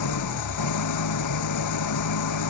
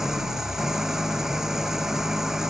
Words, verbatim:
(no speech)